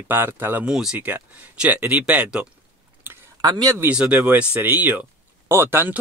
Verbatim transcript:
parta la musica. Cioè, ripeto, a mio avviso devo essere io. Oh, tanto